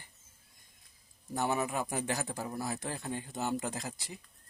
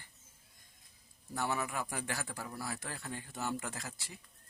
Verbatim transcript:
নামানোটা আপনাদের দেখাতে পারবো না হয়তো, এখানে শুধু আমটা দেখাচ্ছি।